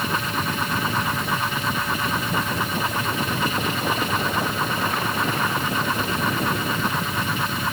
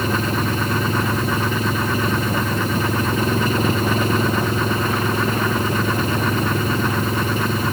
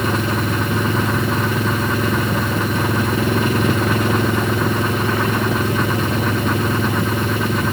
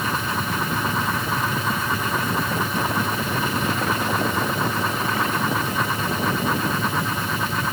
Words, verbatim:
(no speech)